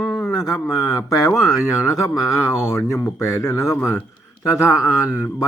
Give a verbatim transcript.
นะครับมาแปลว่าอย่างนะครับมาอ่อนยังมาแปลด้วยนะครับมาถ้าถ้าอ่านใบ